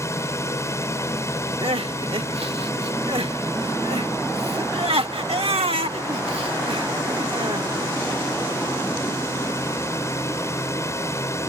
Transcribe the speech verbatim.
(no speech)